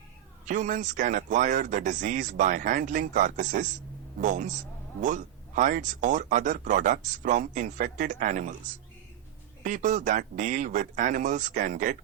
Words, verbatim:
Humans can acquire the disease by handling carcasses, bones, wool, hides or other products from infected animals. People that deal with animals can get